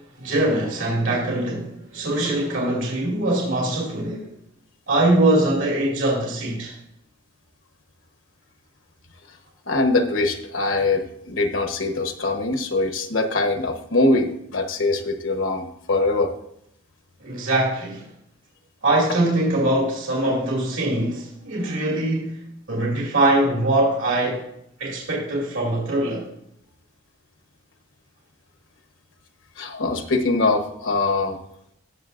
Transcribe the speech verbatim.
journals and tackled social commentary was masterful. I was on the edge of the seat. And the twist, I did not see those coming, so it's the kind of movie that stays with you long forever. Exactly. I still think about some of those scenes. It really redefined what I expected from a thriller. Uh, speaking of uh,